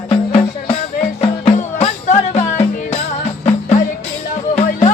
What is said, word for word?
ভালোবাসা নামে শুধু অন্তর ভাঙিলা, আর কি লাভ হইল